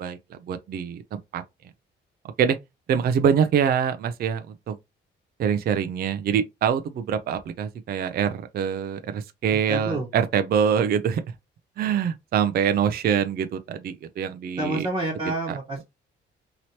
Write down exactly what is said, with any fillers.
baiklah buat di tempatnya. Oke deh, terima kasih banyak ya, Mas, ya, untuk sharing-sharing-nya. Jadi tahu tuh beberapa aplikasi kayak R eee, R-Scale, Airtable. Airtable gitu ya, sampai Notion gitu tadi gitu yang Sama-sama ya, Kak, disebutin, Kak. makas